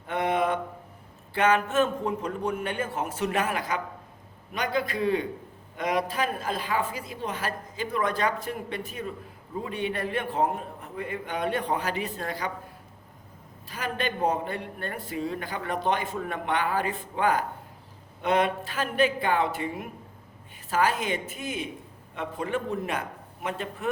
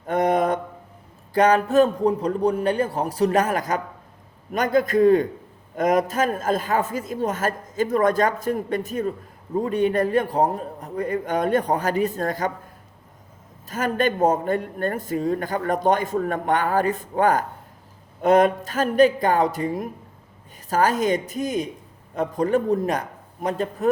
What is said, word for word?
การเพิ่มพูนผลบุญในเรื่องของซุนนะห์ล่ะครับนั่นก็คือท่านอัลฮาฟิซอิบนุฮัจอิบนุรอญับซึ่งเป็นที่รู้ดีในเรื่องของเรื่องของหะดีษนะครับท่านได้บอกในในหนังสือนะครับละตออิฟุลมาอาริฟว่าท่านได้กล่าวถึงสาเหตุที่ผลบุญน่ะมันจะเพิ่ม